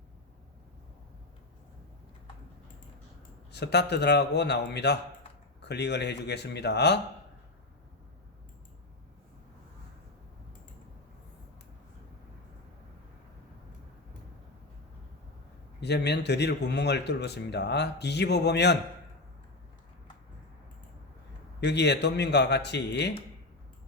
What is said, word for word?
스타트라고 나옵니다. 클릭을 해주겠습니다. 이제 면 드릴 구멍을 뚫었습니다. 뒤집어 보면 여기에 도면과 같이